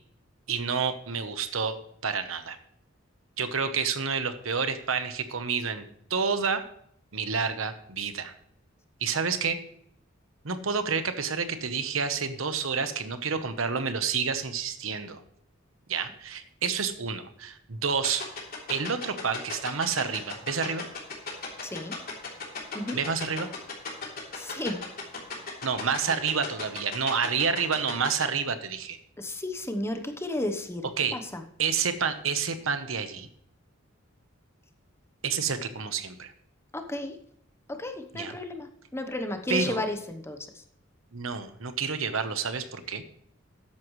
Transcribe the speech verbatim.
y no me gustó para nada. Yo creo que es uno de los peores panes que he comido en toda mi larga vida. ¿Y sabes qué? No puedo creer que a pesar de que te dije hace dos horas que no quiero comprarlo, me lo sigas insistiendo. ¿Ya? Eso es uno. Dos, el otro pan que está más arriba. ¿Ves arriba? Sí. Uh-huh. ¿Ves más arriba? Sí. No, más arriba todavía. No, arriba, arriba, no, más arriba te dije. Sí, señor. ¿Qué quiere decir? Ok, ¿qué pasa? Ese pan, ese pan de allí, ese es el que como siempre. Ok, ok, no hay ya. problema. No hay problema. ¿Quieres Pero, llevar ese entonces? No, no quiero llevarlo. ¿Sabes por qué?